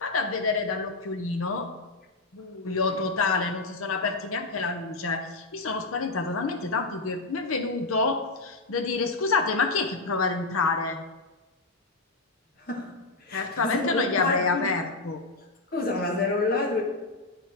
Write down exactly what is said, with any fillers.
Vado a vedere dall'occhiolino, buio totale, non si sono aperti neanche la luce. Mi sono spaventata talmente tanto che mi è venuto da dire: scusate, ma chi è che prova ad entrare? Certamente non gli avrei aperto. Scusa, ma se era un ladro